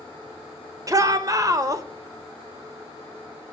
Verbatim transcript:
Come out!